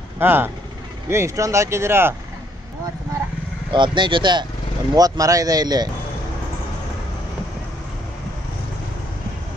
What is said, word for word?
ಹಾಂ ಏನು ಇಷ್ಟೊಂದು ಹಾಕಿದ್ದೀರಾ? ಹದಿನೈದು ಜೊತೆ ಒಂದು ಮೂವತ್ತು ಮರ ಇದೆ ಇಲ್ಲಿ.